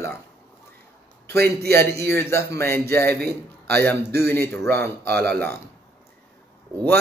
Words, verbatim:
twenty odd years of mine driving, I am doing it wrong all along. What